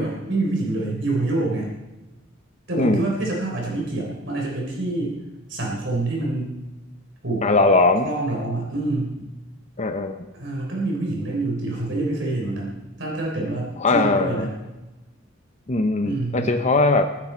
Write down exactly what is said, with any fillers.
ไม่มีผู้หญิงเลยอยู่ยุโรปไงแต่ผมคิดว่าเพศสภาพอาจจะไม่เกี่ยวมันอาจจะเป็นที่สังคมที่มันถูกอ่าหล่อหลอมคล้อมล้อมอ่ะอืมอ่าอ่าอ่ามันก็มีผู้หญิงเล่นยูกิผมก็ยังไม่เคยเห็นเหมือนกันถ้าถ้าเกิดว่าอ่าที่นี่เลยนะอืมอืมอืมอาจจะเพราะว่าแบบ